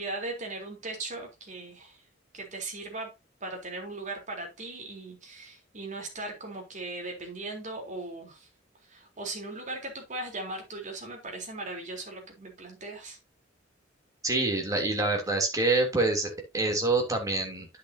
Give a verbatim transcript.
de tener un techo que, que te sirva para tener un lugar para ti y, y no estar como que dependiendo o, o sin un lugar que tú puedas llamar tuyo. Eso me parece maravilloso lo que me planteas. Sí, la- y la verdad es que pues eso también